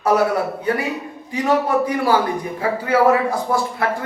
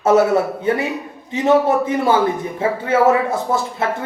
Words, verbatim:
अलग अलग, यानी तीनों को तीन मान लीजिए। फैक्ट्री ओवरहेड स्पष्ट फैक्ट्री